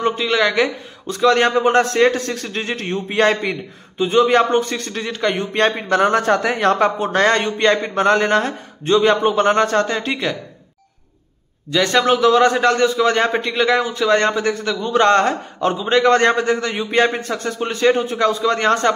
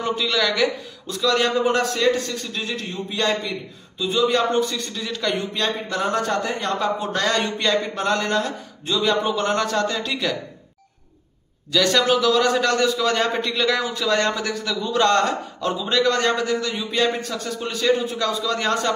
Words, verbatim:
लोग टिक लगाएंगे। उसके बाद यहाँ पे बोल रहा है sat six digit UPI pin, तो जो भी आप लोग सिक्स डिजिट का यूपीआई पिन बनाना चाहते हैं, यहाँ पे आपको नया यूपीआई पिन बना लेना है, जो भी आप लोग बनाना चाहते हैं, ठीक है। जैसे हम लोग दोबारा से डाल दिए उसके बाद यहाँ पे टिक लगाएं, उसके बाद यहाँ पे देख सकते हैं घूम रहा है, और घूमने के बाद यहाँ पे देख सकते हैं यूपीआई पिन सक्सेसफुली सेट हो चुका है। उसके बाद यहाँ से